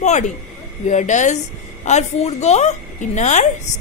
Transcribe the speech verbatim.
body. Where does our food go? In our